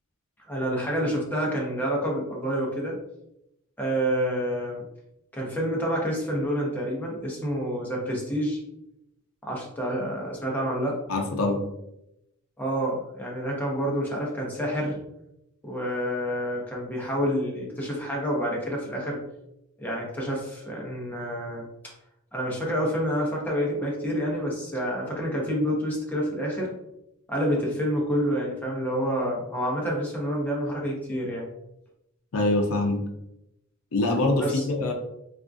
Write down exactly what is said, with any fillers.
انا الحاجه اللي شفتها كان لها علاقه بالقضايا وكده. آه كان فيلم تبع كريستوفر نولان تقريبا اسمه ذا برستيج. عارف انت سمعت عنه ولا لا؟ عارفه طبعا. اه يعني ده كان برضه مش عارف، كان ساحر وكان بيحاول يكتشف حاجه، وبعد كده في الاخر يعني اكتشف ان آه، انا مش فاكر اول فيلم، انا اتفرجت عليه بقى كتير يعني، بس آه، فاكر ان كان في بلوت تويست كده في الاخر قلبت الفيلم كله يعني، فاهم اللي هو هو عامه كريستوفر نولان بيعمل الحركه دي كتير يعني. ايوه فاهمك. لا برضه في بس